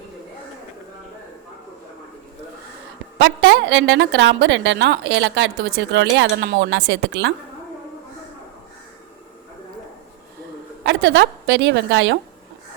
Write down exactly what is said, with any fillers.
பட்டை ரெண்டெண்ணம், கிராம்பு ரெண்டெண்ணம், ஏலக்காய் எடுத்து வச்சுருக்கிறோம் இல்லையா, அதை நம்ம ஒன்றா சேர்த்துக்கலாம். அடுத்ததாக பெரிய வெங்காயம்